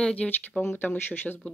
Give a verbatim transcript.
Девочки, по-моему, там еще сейчас буду